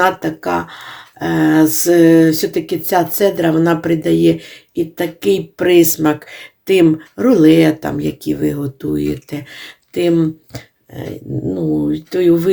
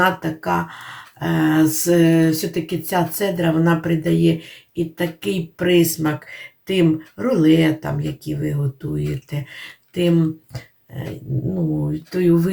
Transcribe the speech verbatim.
така, все-таки ця цедра, вона придає і такий присмак тим рулетам, які ви готуєте, тим, ну, тою